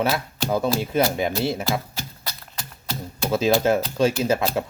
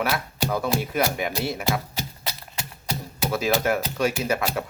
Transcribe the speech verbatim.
นะเราต้องมีเครื่องแบบนี้นะครับปกติเราจะเคยกินแต่ผัดกะเพรา